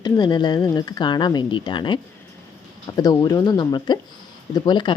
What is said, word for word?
പെട്ടെന്ന് തന്നെ നിങ്ങൾക്ക് കാണാൻ വേണ്ടിയിട്ടാണ്. അപ്പോൾ ഇത് ഓരോന്നും നമുക്ക് ഇതുപോലെ